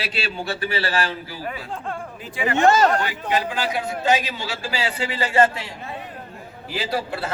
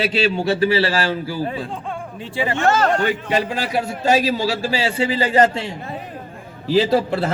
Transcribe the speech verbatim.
के मुकदमे लगाए उनके ऊपर। नीचे कोई कल्पना कर सकता है कि मुकदमे ऐसे भी लग जाते हैं? ये तो प्रधान